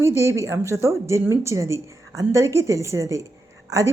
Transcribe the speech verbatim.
లక్ష్మీదేవి అంశతో జన్మించినది అందరికీ తెలిసినదే. అది